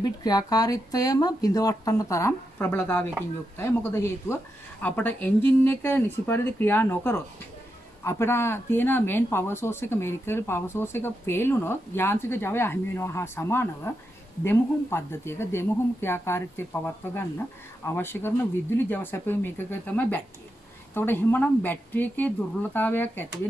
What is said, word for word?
Bit ක්‍රියාකාරීත්වයම බිඳවට්ටන්න තරම් ප්‍රබලතාවයකින් යුක්තයි. මොකද හේතුව අපට එන්ජින් එක නිසි පරිදි ක්‍රියා නොකරොත් අපිට තියෙන මේන් පවර් සෝස් එක මෙරිකල් පවර් සෝස් එක ෆේල් වුණොත් යාන්ත්‍රික ජවය අහිමි වෙනවා හා සමානව දෙමුහුම් පද්ධතියක දෙමුහුම් ක්‍රියාකාරීත්වය පවත්ව ගන්න අවශ්‍ය කරන විදුලි ජව සැපයීම එකක තමයි බැටරිය. එතකොට එහෙමනම් බැටරි එකේ දුර්වලතාවයක් ඇති